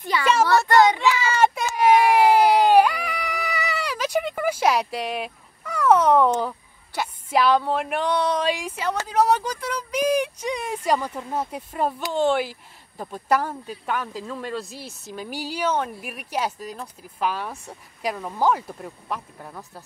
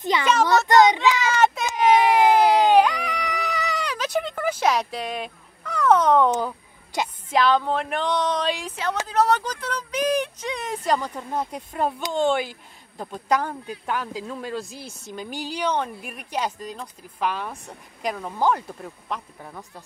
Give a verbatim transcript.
Siamo, Siamo tornate! Eh, ma ci riconoscete? Oh! Cioè, siamo noi! Siamo di nuovo a Cthulhu Beach! Siamo tornate fra voi! Dopo tante, tante, numerosissime, milioni di richieste dei nostri fans che erano molto preoccupati per la nostra